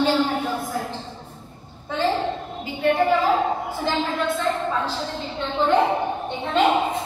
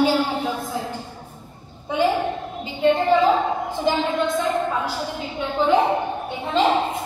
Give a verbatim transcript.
Sodium hydroxide. তাহলে বিক্রিয়াটা কেমন? সোডিয়াম হাইড্রোক্সাইড পানির সাথে বিক্রিয়া করে এখানে